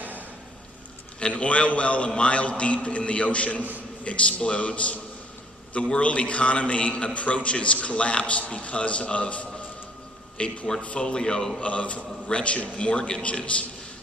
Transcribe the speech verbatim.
An oil well a mile deep in the ocean explodes. The world economy approaches collapse because of a portfolio of wretched mortgages